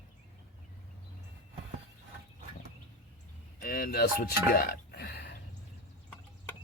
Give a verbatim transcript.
And that's what you got.